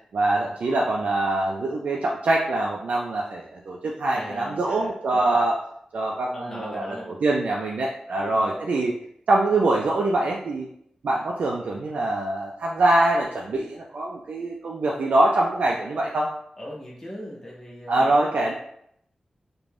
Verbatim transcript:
Và thậm chí là còn, à, giữ cái trọng trách là một năm là phải tổ chức hai cái đám giỗ cho cho các, ờ, tổ tiên nhà mình đấy. À, rồi, thế thì trong những cái buổi giỗ như vậy ấy, thì bạn có thường, kiểu như là, tham gia hay là chuẩn bị là có một cái công việc gì đó trong cái ngày kiểu như vậy không? Ồ, nhiều chứ, tại vì, À, à rồi, kể.